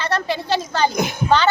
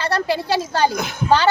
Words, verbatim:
సగం పెన్షన్ ఇవ్వాలి.